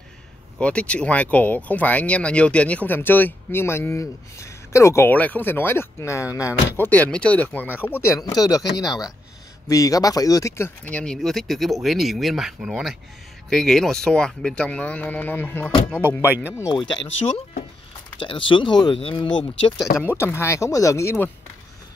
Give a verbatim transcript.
có thích sự hoài cổ. Không phải anh em là nhiều tiền nhưng không thèm chơi, nhưng mà cái đồ cổ này không thể nói được là, là, là có tiền mới chơi được, hoặc là không có tiền cũng chơi được hay như nào cả. Vì các bác phải ưa thích cơ. Anh em nhìn ưa thích từ cái bộ ghế nỉ nguyên bản của nó này. Cái ghế nó xoa bên trong nó nó nó nó nó, nó bồng bềnh lắm, ngồi chạy nó sướng. Chạy nó sướng thôi rồi. Em mua một chiếc chạy một trăm một trăm hai không bao giờ nghĩ luôn.